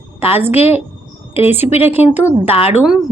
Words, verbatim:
তা আজকে রেসিপিটা কিন্তু দারুণ